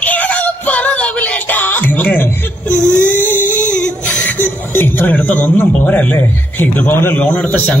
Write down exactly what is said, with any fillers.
ഇത്ര എടുത്തതൊന്നും പോരല്ലേ? ഇതുപോലെ ലോൺ എടുത്ത